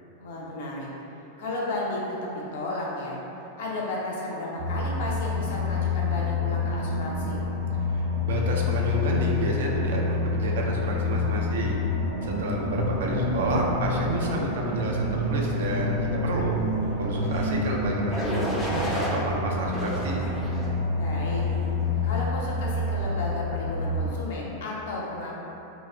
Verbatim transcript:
Wah, menarik. Kalau banding tetap ditolak ya, ada batasan berapa kali pasien bisa mengajukan banding ulang ke asuransi? Batas pengajuan banding biasanya terlihat kebijakan asuransi masing-masing. Setelah beberapa kali ditolak, pasien bisa minta penjelasan tertulis dan jika perlu konsultasi ke lembaga pengajuan masalah asuransi. Baik, kalau konsultasi ke lembaga perlindungan konsumen atau